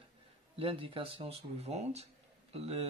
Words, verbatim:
l'indication suivante. Le